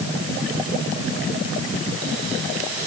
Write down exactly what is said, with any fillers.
(no speech)